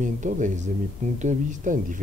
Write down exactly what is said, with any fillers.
desde mi punto de vista en diferentes